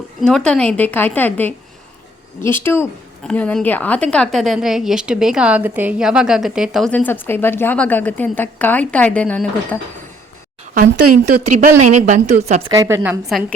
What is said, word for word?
ನೋಡ್ತಾನೆ ಇದ್ದೆ, ಕಾಯ್ತಾ ಇದ್ದೆ. ಎಷ್ಟು ನನಗೆ ಆತಂಕ ಆಗ್ತಾಯಿದೆ ಅಂದರೆ ಎಷ್ಟು ಬೇಗ ಆಗುತ್ತೆ, ಯಾವಾಗ ಆಗುತ್ತೆ, ತೌಸಂಡ್ ಸಬ್ಸ್ಕ್ರೈಬರ್ ಯಾವಾಗ ಆಗುತ್ತೆ ಅಂತ ಕಾಯ್ತಾ ಇದ್ದೆ ನಾನು, ಗೊತ್ತಾ. ಅಂತೂ ಇಂತೂ ತ್ರಿಬಲ್ ನೈನಿಗೆ ಬಂತು ಸಬ್ಸ್ಕ್ರೈಬರ್ ನಮ್ಮ ಸಂಖ್ಯೆ.